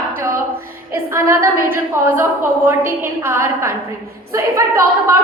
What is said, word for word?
factor is another major cause of poverty in our country. So if I talk about